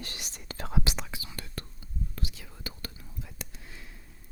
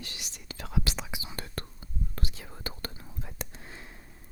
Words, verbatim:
J'essaie de faire abstraction de tout, tout ce qu'il y avait autour de nous en fait.